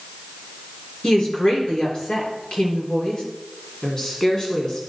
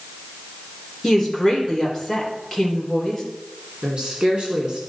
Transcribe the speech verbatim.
"He is greatly upset," came the voice. "There is scarcely a